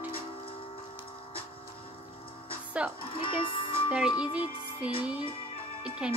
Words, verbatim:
So you can very easy to see it can